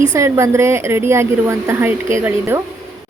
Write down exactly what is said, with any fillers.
ಈ ಸೈಡ್ ಬಂದರೆ ರೆಡಿ ಆಗಿರುವಂತಹ ಇಟ್ಟಿಗೆಗಳಿದು.